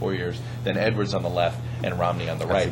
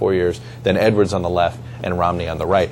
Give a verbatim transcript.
four years, then Edwards on the left, and Romney on the right.